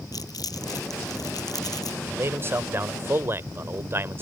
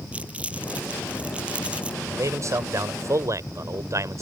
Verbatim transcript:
laid himself down at full length on old Diamond's